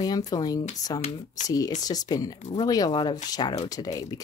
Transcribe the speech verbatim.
I am feeling some, see, it's just been really a lot of shadow today because